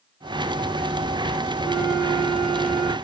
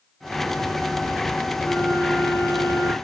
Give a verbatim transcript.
(no speech)